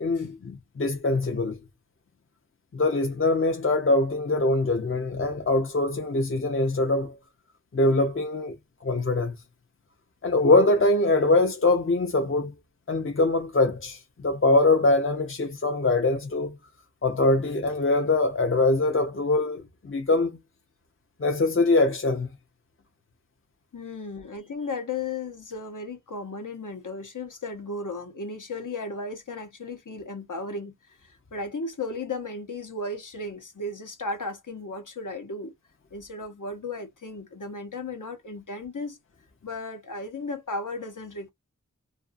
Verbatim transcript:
indispensable. The listener may start doubting their own judgment and outsourcing decision instead of developing confidence. And over the time, advice stop being support and become a crutch. The power of dynamic shift from guidance to authority, and where the advisor approval become necessary action. Hmm, I think that is uh, very common in mentorships that go wrong. Initially, advice can actually feel empowering, but I think slowly the mentee's voice shrinks. They just start asking, "What should I do?" instead of "What do I think?" The mentor may not intend this, but I think the power doesn't